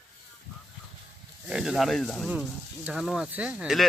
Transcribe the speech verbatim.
এই যে ধান, এই যে ধান ধানও আছে।